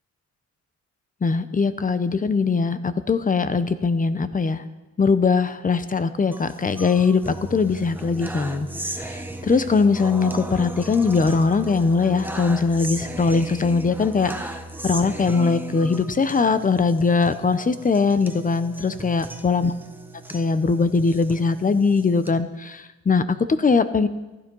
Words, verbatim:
Nah, iya Kak, jadi kan gini ya, aku tuh kayak lagi pengen, apa ya, merubah lifestyle aku ya Kak, kayak gaya hidup aku tuh lebih sehat lagi kan. Terus kalau misalnya aku perhatikan juga orang-orang kayak mulai ya, kalau misalnya lagi scrolling sosial media kan kayak orang-orang kayak mulai ke hidup sehat, olahraga konsisten gitu kan, terus kayak pola makannya kayak berubah jadi lebih sehat lagi gitu kan. Nah, aku tuh kayak pengen